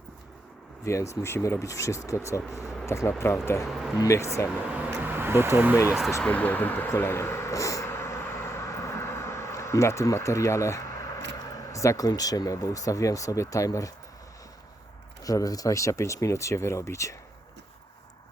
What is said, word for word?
Więc musimy robić wszystko, co tak naprawdę my chcemy, bo to my jesteśmy młodym pokoleniem. Na tym materiale zakończymy, bo ustawiłem sobie timer, żeby w dwadzieścia pięć minut się wyrobić.